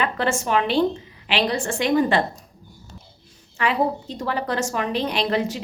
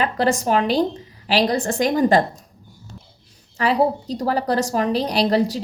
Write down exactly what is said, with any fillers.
Corresponding angles असे म्हणतात. I hope की तुम्हाला करस्पॉन्डिंग अँगलची